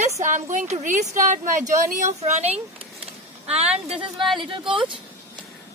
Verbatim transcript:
I'm going to restart my journey of running, and this is my little coach.